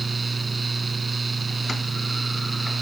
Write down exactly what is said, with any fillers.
(no speech)